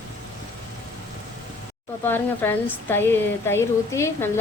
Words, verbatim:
இப்போ பாருங்கள் ஃப்ரெண்ட்ஸ், தயிர் தயிர் ஊற்றி நல்லா